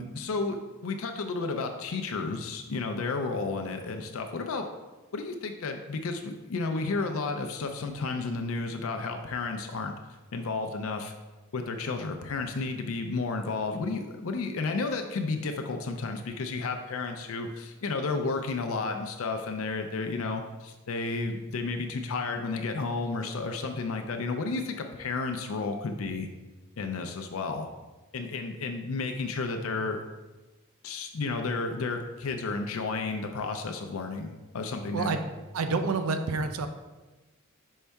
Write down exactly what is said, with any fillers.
So we talked a little bit about teachers, you know, their role in it and stuff. What about, what do you think that, because, you know, we hear a lot of stuff sometimes in the news about how parents aren't involved enough with their children. Parents need to be more involved. What do you, what do you, and I know that can be difficult sometimes because you have parents who, you know, they're working a lot and stuff, and they're, they're, you know, they, they may be too tired when they get home or so, or something like that. You know, what do you think a parent's role could be in this as well? In, in, in making sure that their, you know, their, their kids are enjoying the process of learning of something new? Well, I, I don't want to let parents up